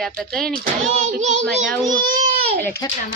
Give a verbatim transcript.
આપણે કહીએ ને કે પિકનિકમાં જવું એટલે ઠેકડા